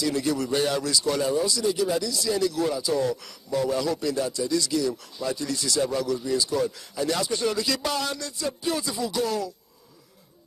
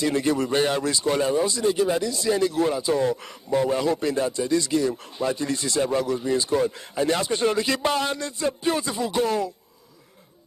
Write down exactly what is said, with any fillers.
In the game with very high risk score. Also, the game I didn't see any goal at all, but we're hoping that uh, this game will actually see several goals being scored. And the last question of the keeper, and it's a beautiful goal.